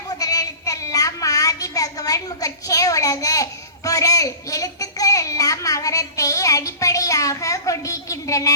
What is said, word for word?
முதலெழுத்தெல்லாம் ஆதி பகவன் முகச்சே உலகு. பொருள்: எழுத்துக்கள் எல்லாம் அகரத்தை அடிப்படையாக கொண்டிருக்கின்றன.